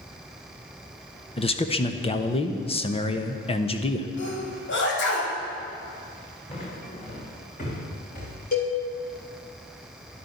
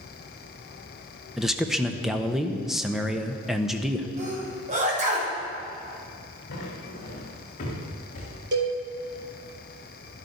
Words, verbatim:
A description of Galilee, Samaria, and Judea.